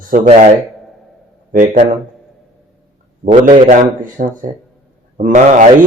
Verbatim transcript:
सुबह आए विवेकानंद, बोले रामकृष्ण से, माँ आई